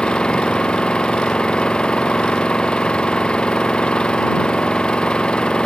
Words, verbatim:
(no speech)